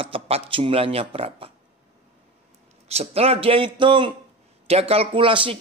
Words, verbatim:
tepat jumlahnya berapa. Setelah dia hitung, dia kalkulasi